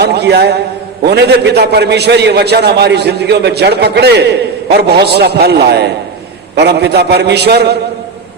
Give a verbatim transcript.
किया है। होने दे पिता परमेश्वर ये वचन हमारी जिंदगियों में जड़ पकड़े और बहुत सा फल लाए। परम पिता परमेश्वर